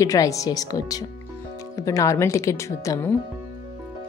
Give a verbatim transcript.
డ్రైస్ చేసుకోవచ్చు. ఇప్పుడు normal ticket చూద్దాము.